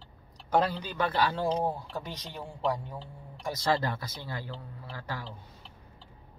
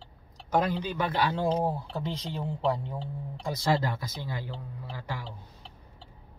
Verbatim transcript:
parang hindi ba gaano kabisi yung kwan, yung kalsada kasi nga yung mga tao